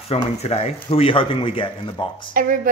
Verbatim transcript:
filming today. Who are you hoping we get in the box? Everybody.